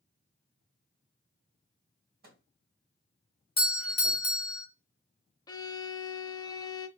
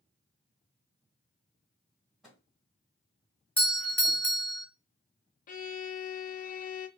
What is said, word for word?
(no speech)